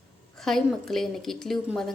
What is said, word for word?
hi மக்களே, எனக்கு இட்லி உப்புமா தான்